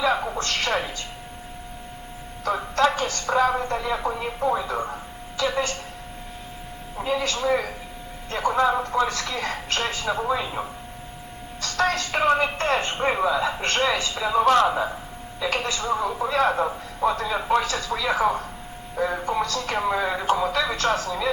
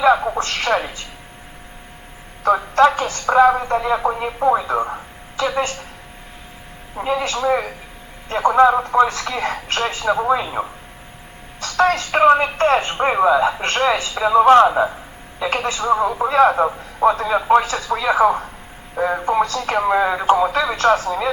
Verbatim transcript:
jak ustrzelić, to takie sprawy daleko nie pójdą. Kiedyś mieliśmy jako naród polski rzeź na Wołyniu. Z tej strony też była rzeź planowana. Ja kiedyś opowiadał o tym, jak ojciec pojechał pomocnikiem lokomotywy czas niemiecki.